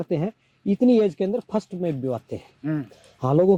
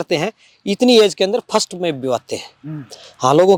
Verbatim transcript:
करते हैं, इतनी एज के अंदर फर्स्ट में भी आते हैं। हाँ, लोगों